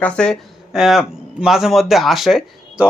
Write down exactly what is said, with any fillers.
কাছে মাঝে মধ্যে আসে। তো